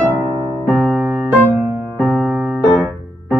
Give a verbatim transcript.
(no speech)